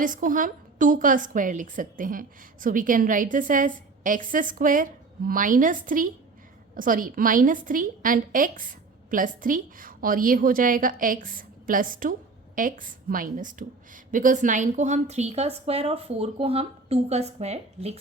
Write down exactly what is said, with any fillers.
इसको हम टू का स्क्वायर लिख सकते हैं. So we can write this as x square minus three sorry minus three and x plus three, और ये हो जाएगा x plus two x minus two, because nine को हम थ्री का स्क्वायर और फोर को हम टू का स्क्वायर लिख